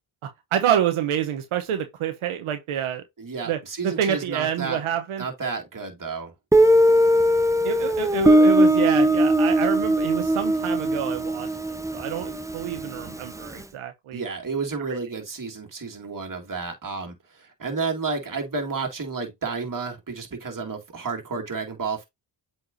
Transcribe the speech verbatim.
Uh, I thought it was amazing, especially the cliffha like, the, uh, Yeah, the the season thing two at is the not end, what that happened. not that good, though. It it it it wa it was yeah, yeah, I I remember it was some time ago I watched it, so I don't fully even remember exactly Yeah, it was a really everything. good season season one of that, um, and then, like, I've been watching, like, Daima be just because I'm a f hardcore Dragon Ball f